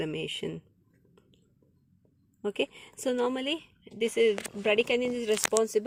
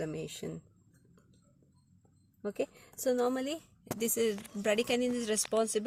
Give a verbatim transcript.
inflammation. Okay, so normally this is bradykinin is responsible